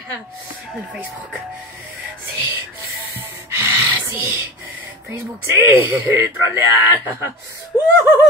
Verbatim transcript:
En Facebook. Sí. Sí. Facebook, sí. Trolear.